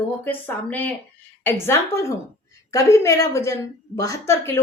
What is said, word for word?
लोगों के सामने एग्जाम्पल हूँ। कभी मेरा वजन बहत्तर किलो